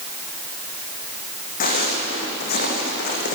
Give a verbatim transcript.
(no speech)